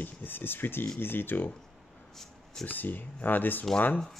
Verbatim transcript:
It's, it's pretty easy to to see. Uh, this one,